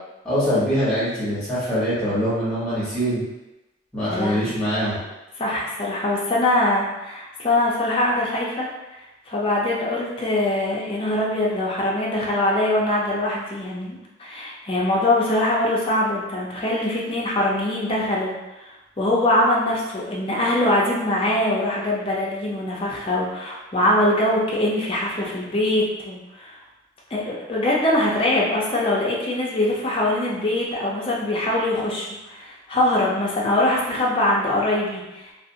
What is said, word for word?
اوصل بيها لعيلتي المسافه ديت اقول لهم ان هم نسيوني، ما لا، خلونيش معاهم. صح الصراحة. بس أنا أصلا أنا صراحة قاعدة خايفة، فبعدين قلت آه، يا نهار أبيض لو حرامية دخلوا عليا وأنا قاعدة لوحدي يعني. يعني الموضوع بصراحة برضه صعب. انت متخيل ان في اتنين حراميين دخلوا وهو عمل نفسه ان اهله قاعدين معاه، وراح جاب بلالين ونفخها و- وعمل جو كأن في حفلة في البيت و... بجد انا هترعب اصلا لو لقيت في ناس بيلفوا حوالين البيت او مثلا بيحاولوا يخشوا. ههرب مثلا او اروح استخبى عند قرايبي.